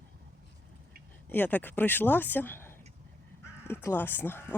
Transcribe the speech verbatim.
Я так пройшлася і класно.